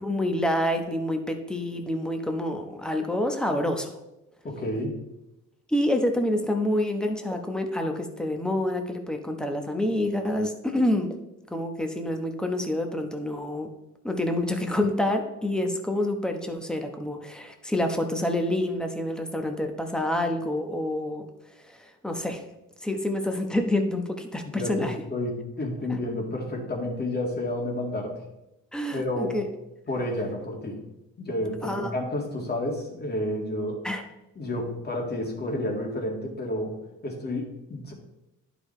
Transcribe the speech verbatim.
muy light, ni muy petit, ni muy como algo sabroso. Ok. Y ella también está muy enganchada como en algo que esté de moda, que le puede contar a las amigas, como que si no es muy conocido de pronto no, no tiene mucho que contar y es como súper chocera, como si la foto sale linda, si en el restaurante pasa algo o no sé, sí, sí me estás entendiendo un poquito el Ya te personaje. estoy entendiendo perfectamente y ya sé a dónde mandarte. Ok. Pero por ella, no por ti. Yo, tú me Ah, encantas, tú sabes. eh, yo, yo para ti escogería algo diferente, pero estoy